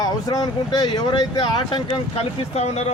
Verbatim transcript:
అవసరం అనుకుంటే ఎవరైతే ఆటంకం కల్పిస్తూ ఉన్నారో